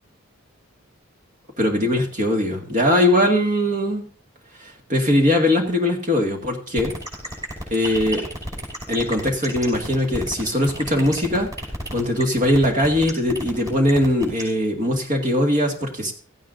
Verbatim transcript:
Pero películas que odio. Ya igual preferiría ver las películas que odio, porque eh, en el contexto de que me imagino que si solo escuchas música, ponte tú si vas en la calle y te, y te ponen eh, música que odias porque sí,